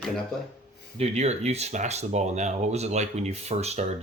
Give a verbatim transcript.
Can I play? Dude, you're you smashed the ball now. What was it like when you first started